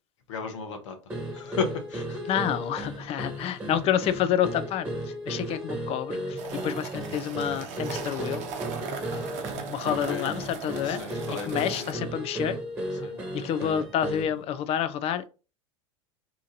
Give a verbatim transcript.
Pegavas uma batata. Não, não que eu não sei fazer outra parte. Achei que é como um cobre e depois basicamente tens uma hamster wheel, uma roda de um hamster, estás a ver? E que mexe, está sempre a mexer e aquilo está a rodar, a rodar